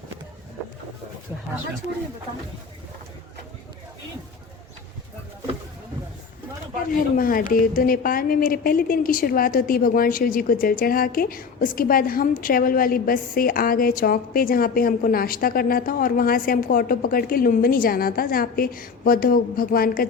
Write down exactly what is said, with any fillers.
हर महादेव। तो नेपाल में मेरे पहले दिन की शुरुआत होती है भगवान शिव जी को जल चढ़ा के। उसके बाद हम ट्रैवल वाली बस से आ गए चौक पे, जहाँ पे हमको नाश्ता करना था और वहाँ से हमको ऑटो पकड़ के लुम्बिनी जाना था, जहाँ पे बौद्ध भगवान का